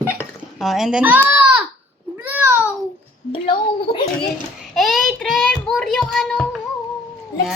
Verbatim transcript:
Oh, and then... Ah! Blow! Blow! eight, three, four yung ano.